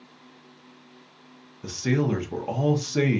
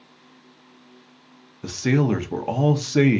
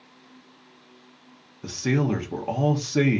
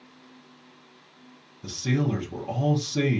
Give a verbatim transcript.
The sailors were all saved.